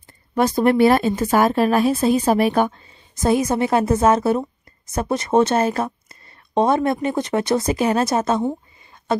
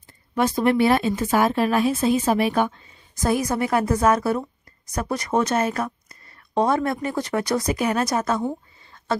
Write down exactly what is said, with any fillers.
बस तुम्हें मेरा इंतज़ार करना है, सही समय का सही समय का इंतज़ार करो, सब कुछ हो जाएगा। और मैं अपने कुछ बच्चों से कहना चाहता हूँ,